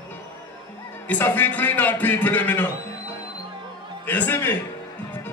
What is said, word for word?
It's a feel clean out people, them, you know. You see me?